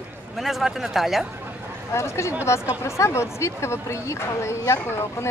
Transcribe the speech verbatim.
Мене звати Наталя. Розкажіть, будь ласка, про себе, от звідки ви приїхали і як ви опинилися